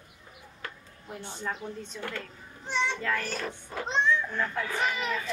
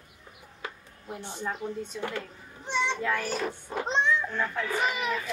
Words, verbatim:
Bueno, la condición de ella ya es una falsa